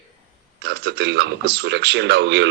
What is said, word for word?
യഥാർത്ഥത്തിൽ നമുക്ക് സുരക്ഷ ഉണ്ടാവുകയുള്ളൂ.